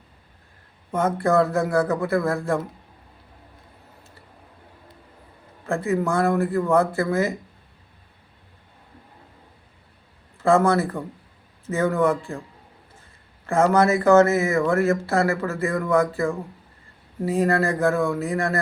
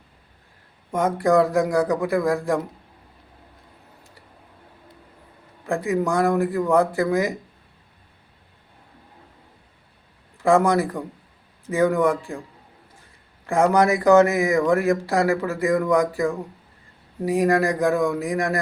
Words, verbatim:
వాక్యం అర్థం కాకపోతే వ్యర్థం. ప్రతి మానవునికి వాక్యమే ప్రామాణికం. దేవుని వాక్యం ప్రామాణికం అని ఎవరు చెప్తాను? ఇప్పుడు దేవుని వాక్యం నేననే గర్వం, నేననే